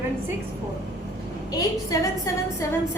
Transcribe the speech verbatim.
six four eight seven seven seven